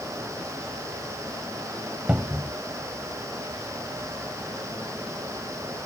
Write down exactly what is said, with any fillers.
(no speech)